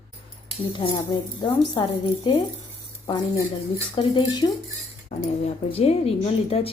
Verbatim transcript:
મીઠાને આપણે એકદમ સારી રીતે પાણીની અંદર મિક્સ કરી દઈશું અને હવે આપણે જે રીંગણ લીધા છે